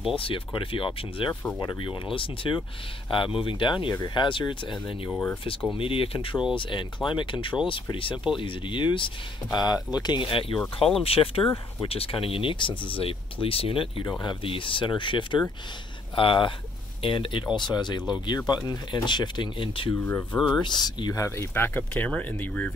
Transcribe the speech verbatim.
So you have quite a few options there for whatever you want to listen to. Uh, moving down, you have your hazards and then your physical media controls and climate controls. Pretty simple, easy to use. Uh, looking at your column shifter, which is kind of unique since this is a police unit, you don't have the center shifter. Uh, and it also has a low gear button, and shifting into reverse, you have a backup camera in the rear view.